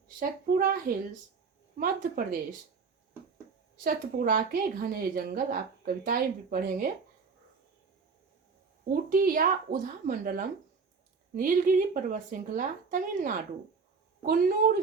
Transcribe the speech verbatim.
Satpura hills, Madhya Pradesh. Satpura के घने जंगल, आप कविताएं भी पढ़ेंगे। ऊटी या उधा मंडलम, नीलगिरी पर्वत श्रृंखला, तमिलनाडु। कुन्नूर